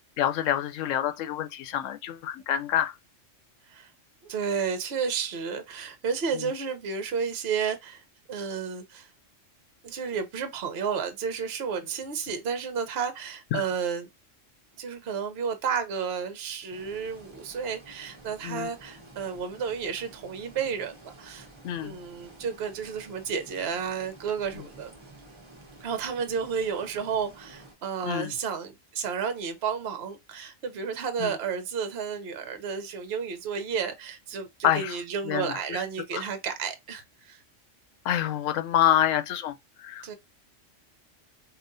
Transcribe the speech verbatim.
聊着聊着就聊到这个问题上了，就很尴尬。对，确实。而且就嗯。是比如说一些，嗯，就是也不是朋友了，就是是我亲戚，但是呢，他，呃，就是可能比我大个十五岁，那嗯。他呃，我们等于也是同一辈人吧。嗯。嗯，这个就是什么姐姐啊、哥哥什么的。然后他们就会有时候，呃，嗯。想想让你帮忙。就比如说他的嗯。儿子、他的女儿的这种英语作业，就就哎呦，给你扔过天呐，来，让你给他改。哎呦，我的妈呀，这种。对。